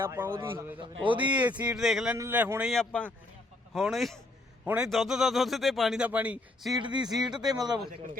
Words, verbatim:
ਆਪਾਂ ਉਹਦੀ ਉਹਦੀ ਸੀਟ ਦੇਖ ਲੈਣੇ ਲੈ ਹੁਣੇ ਹੀ ਆਪਾਂ ਹੁਣੇ ਹੁਣੇ ਦੁੱਧ ਦਾ ਦੁੱਧ ਤੇ ਪਾਣੀ ਦਾ ਪਾਣੀ ਸੀਟ ਦੀ ਸੀਟ ਤੇ ਮਤਲਬ